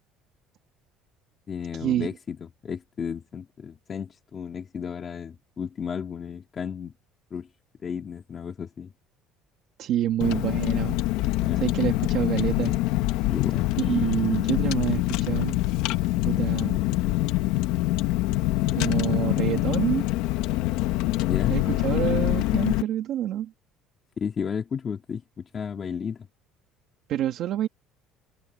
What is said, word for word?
Tiene un Que éxito. Éxito. Sench tuvo un éxito ahora en su último álbum, el Can't Rush Greatness, una cosa así. sí, es muy bueno. Sé que lo he escuchado caleta. ¿Y qué otra más he escuchado? Puta. Como reggaetón. ¿Ya? ¿Has escuchado ahora reggaetón o no? Sí, sí, vale, escucho, pues te dije, escuchaba Bailita. Pero solo